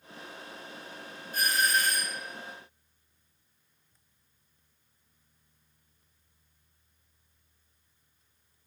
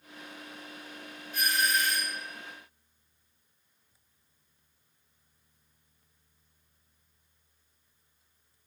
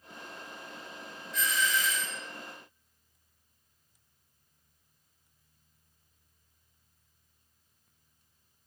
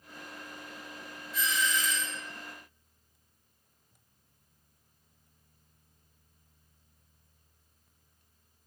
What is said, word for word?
(no speech)